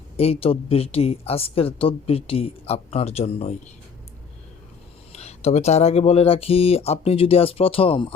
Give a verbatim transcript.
এই তদবিরটি আজকের তদবিরটি আপনার জন্যই। তবে তার আগে বলে রাখি, আপনি যদি আজ প্রথম